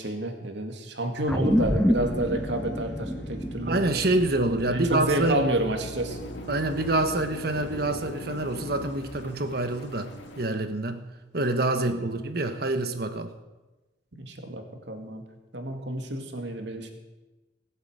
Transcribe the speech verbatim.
şeyine ne denir? Şampiyon olur da biraz da rekabet artar. Tek türlü. Aynen şey güzel olur ya. Ben bir çok Galatasaray... zevk almıyorum açıkçası. Aynen bir Galatasaray bir Fener bir Galatasaray bir Fener olsa zaten bu iki takım çok ayrıldı da diğerlerinden. Öyle daha zevkli olur gibi ya. Hayırlısı bakalım. İnşallah bakalım abi. Tamam konuşuruz sonra yine benim için.